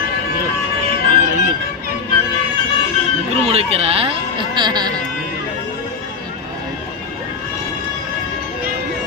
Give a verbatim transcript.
ముగ్గురు ముడెక్కరా